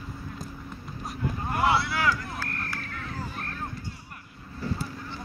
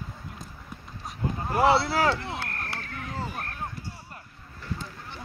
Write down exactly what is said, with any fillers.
Bra, vinner!